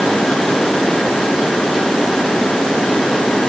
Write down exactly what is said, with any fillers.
(no speech)